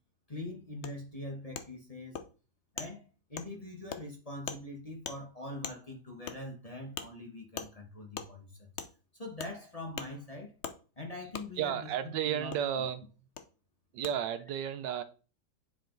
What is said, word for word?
clean industrial practices, and individual responsibility for all working together, then only we can control the pollution. So that's from my side, and I think we have Yeah, at the discussed a end, lot about. uh, yeah, at the end, uh,